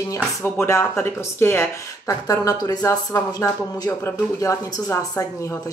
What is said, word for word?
a svoboda tady prostě je, tak ta runa Turizas vám možná pomůže opravdu udělat něco zásadního.